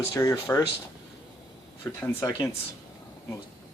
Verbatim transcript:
Posterior first for ten seconds. We'll